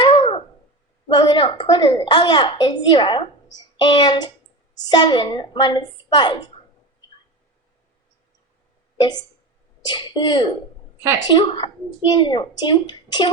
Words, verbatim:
Oh, well, we don't put it. Oh, yeah, it's zero. And seven minus five is two. Okay. Two, two, two.